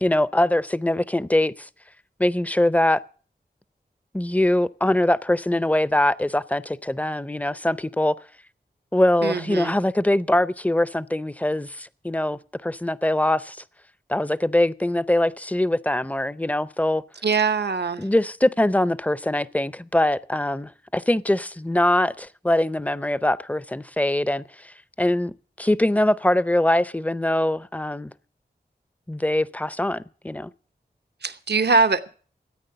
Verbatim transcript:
you know, other significant dates, making sure that you honor that person in a way that is authentic to them. You know, some people will, you know, Mhm. have like a big barbecue or something because, you know, the person that they lost, that was like a big thing that they liked to do with them, or, you know, they'll Yeah. just depends on the person, I think. But um, I think just not letting the memory of that person fade, and and keeping them a part of your life even though um, they've passed on, you know. Do you have